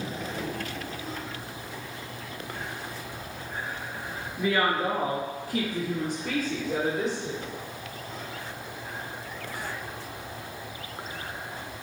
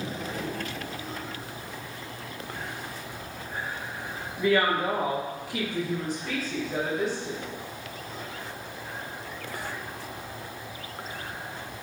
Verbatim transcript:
Beyond all, keep the human species at a distance.